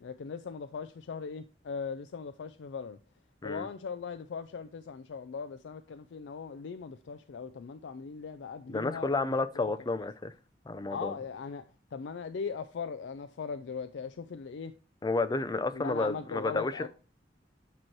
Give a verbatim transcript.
لكن لسه ما ضافهاش في شهر ايه آه لسه ما ضافهاش في فالورانت. هو ان شاء الله هيضيفوها في شهر تسعة ان شاء الله، بس انا بتكلم فيه ان هو ليه ما ضفتهاش في الاول؟ طب ما انتوا عاملين لعبه قبل ده الناس كلها عماله تصوت لهم اساسا على الموضوع ده. اه انا طب ما انا ليه افرج انا اتفرج دلوقتي اشوف اللي ايه ما بدأوش اصلا ما, ما بدأوش